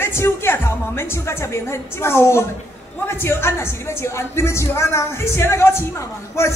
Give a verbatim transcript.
要手架头嘛，免手甲遮明显。即摆我我要招安，也是你要招安。你要招安啊？你先来给我起码嘛。